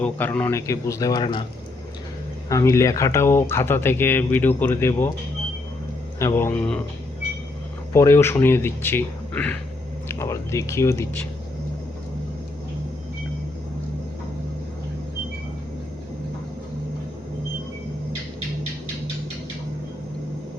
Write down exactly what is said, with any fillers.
তো কারণ অনেকে বুঝতে পারে না। আমি লেখাটাও খাতা থেকে ভিডিও করে দেব এবং পরেও শুনিয়ে দিচ্ছি, আবার দেখিয়েও দিচ্ছি।